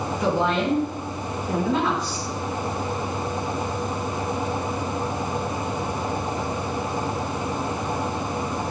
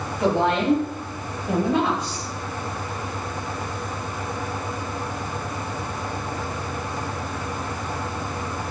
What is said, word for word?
the lion and the mouse.